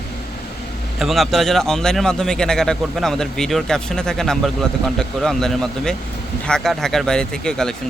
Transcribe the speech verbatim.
এবং আপনারা যারা অনলাইনের মাধ্যমে কেনাকাটা করবেন আমাদের ভিডিওর ক্যাপশনে থাকা নাম্বারগুলোতে কন্ট্যাক্ট করে অনলাইনের মাধ্যমে ঢাকা ঢাকার বাইরে থেকে ওই কালেকশন